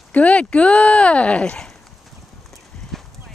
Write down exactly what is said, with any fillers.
Good, good.